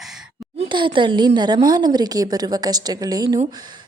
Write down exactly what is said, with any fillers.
ಇಂತಹದ್ರಲ್ಲಿ ನರಮಾನವರಿಗೆ ಬರುವ ಕಷ್ಟಗಳೇನು